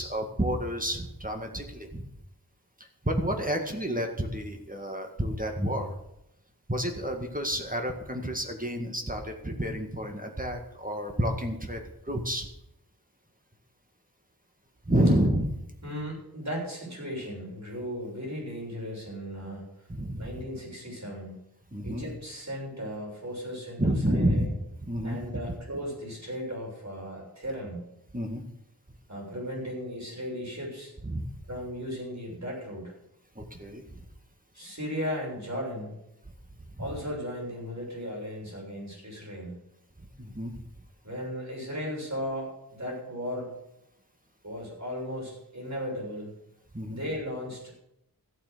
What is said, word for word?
uh, borders dramatically. But what actually led to the uh, to that war? Was it uh, because Arab countries again started preparing for an attack or blocking trade routes? Mm, that situation grew very dangerous in uh, nineteen sixty-seven. Egypt Hmm. sent uh, forces into Sinai and uh, Hmm. closed the Strait of uh, Tiran, Hmm. uh, preventing Israeli ships from using the that route. Okay. Syria and Jordan also joined the military alliance against Israel. Hmm. When Israel saw that war was almost inevitable, they Hmm. launched